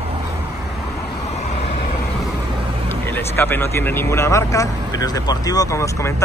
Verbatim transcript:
El escape no tiene ninguna marca, pero es deportivo, como os comentaba.